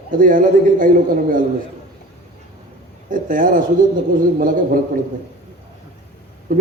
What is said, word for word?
आता याला देखील काही लोकांना मिळालं नसतं. तयार असू देत नको असू देत मला काही फरक पडत नाही.